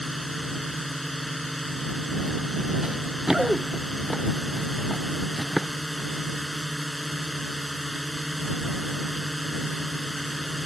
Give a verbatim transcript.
(no speech)